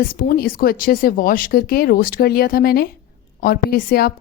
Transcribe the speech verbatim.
spoon इसको अच्छे से वॉश करके रोस्ट कर लिया था मैंने और फिर इसे आप